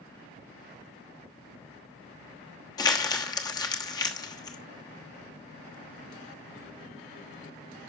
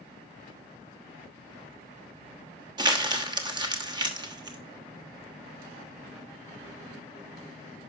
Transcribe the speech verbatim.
(no speech)